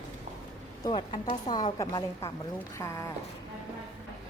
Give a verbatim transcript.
ตรวจอัลตราซาวด์กับมะเร็งปากมดลูกค่ะ